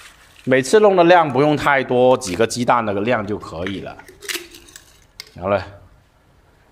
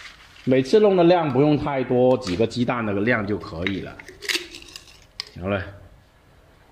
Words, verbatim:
每次弄的量不用太多，几个鸡蛋的量就可以了。好了。